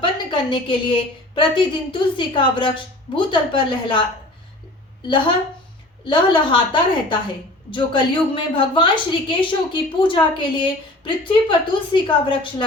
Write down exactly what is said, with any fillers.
उत्पन्न करने के लिए प्रतिदिन तुलसी का वृक्ष भूतल पर लहला लह लहलहाता रहता है। जो कलयुग में भगवान श्री केशव की पूजा के लिए पृथ्वी पर तुलसी का वृक्ष